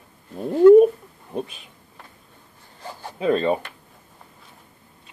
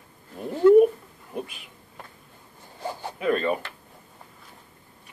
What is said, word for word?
Whoops. There we go.